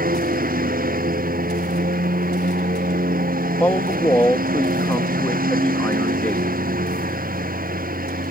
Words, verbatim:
Follow the wall till you come to a heavy iron gate.